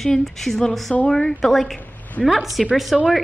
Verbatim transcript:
she's a little sore, but like not super sore.